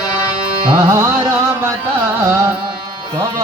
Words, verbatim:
રમતા